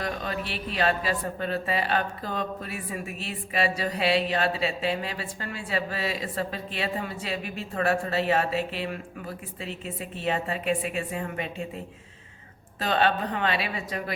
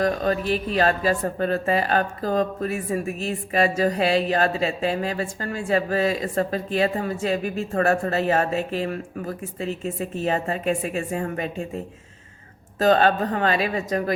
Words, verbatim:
और ये एक यादगार सफ़र होता है, आपको पूरी ज़िंदगी इसका जो है याद रहता है। मैं बचपन में जब सफ़र किया था मुझे अभी भी थोड़ा थोड़ा याद है कि वो किस तरीके से किया था, कैसे कैसे हम बैठे थे। तो अब हमारे बच्चों को